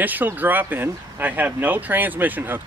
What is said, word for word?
Initial drop-in, I have no transmission hooked